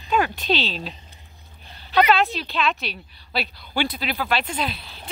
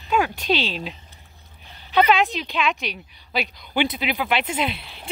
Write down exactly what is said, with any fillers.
thirteen. How fast are you catching? Like one, two, three, four, five, six, seven.